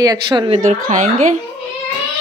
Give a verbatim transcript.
अक्षर विदुर खाएंगे।